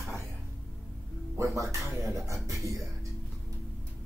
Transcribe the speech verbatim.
Micaiah. When Micaiah appeared,